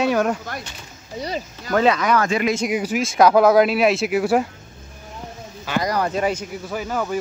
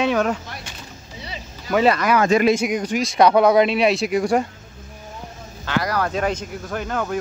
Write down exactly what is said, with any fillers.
नि भनेर मैले हाँगा भाँचेर ल्याइसकेको छु स्काफल अगाडि नै आइसकेको छ हाँगा भाँचेर आइसकेको छ हैन अब